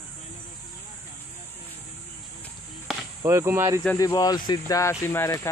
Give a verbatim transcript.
ओए कुमारी चंदी बॉल सीधा सीमा रेखा